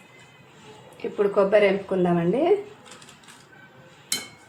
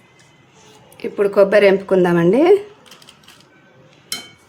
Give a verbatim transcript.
ఇప్పుడు కొబ్బరి ఎంపుకుందామండి.